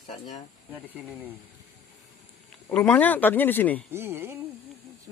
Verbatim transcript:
Biasanya ya di sini nih. Rumahnya tadinya di sini? Iya, ini.